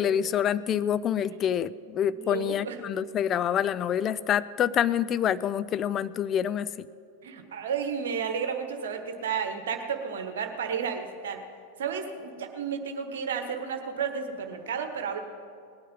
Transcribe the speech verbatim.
televisor antiguo con el que eh, ponía cuando se grababa la novela está totalmente igual, como que lo mantuvieron así. Ay, me alegra mucho saber que está intacto como el lugar para ir a visitar. ¿Sabes? Ya me tengo que ir a hacer unas compras de supermercado, pero